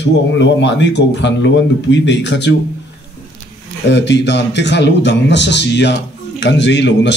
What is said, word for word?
thu ông lo mà ni cầu thành lo nu pui nei kha chu ti dan te kha lo dang na sa sia kan zei lo na